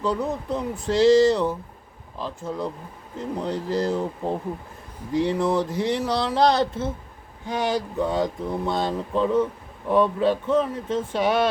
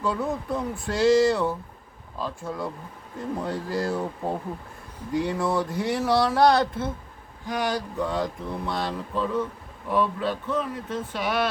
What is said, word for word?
করো তুম শ্রেয় অচল ভক্তিময় দেও প্রভু দীনধীন নাথ হাত গা তুমান করো অব্রখনিত সা